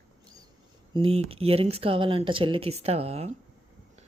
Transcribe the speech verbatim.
నీ ear rings కావాలంట, చెల్లికి ఇస్తావా?